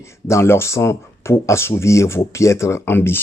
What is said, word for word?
dans leur sang pour assouvir vos piètres ambitions.